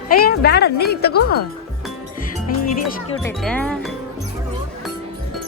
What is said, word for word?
ಅಯ್ಯ ಬೇಡ ನಿನಗೆ ತಗೋ. ಇದು ಎಷ್ಟು ಕ್ಯೂಟ್ ಐತೆ.